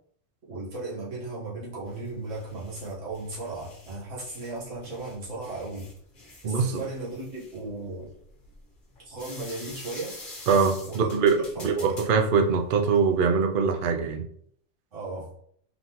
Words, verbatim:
والفرق ما بينها وما بين قوانين الملاكمه مثلا او المصارعه، انا حاسس ان هي اصلا شبه المصارعه قوي، بس بص الفرق ان دول بيبقوا تخان مليانين شويه. اه دول بيبقوا بيبقوا خفاف ويتنططوا وبيعملوا كل حاجة يعني. اه